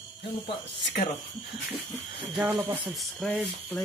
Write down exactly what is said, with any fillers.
Jangan lupa share. Jangan lupa subscribe, like.